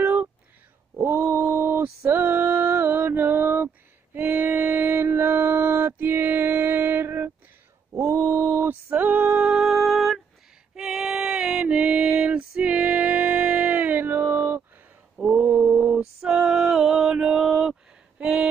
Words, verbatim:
Hosana en la tierra, Hosana en el cielo, Hosana en